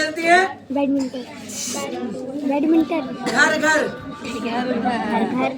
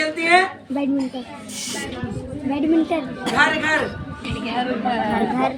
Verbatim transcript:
खेलती है badminton. Badminton घर घर घर घर